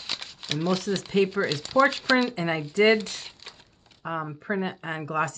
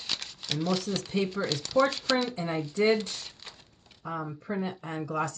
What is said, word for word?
And most of this paper is porch print, and I did um, print it on glossy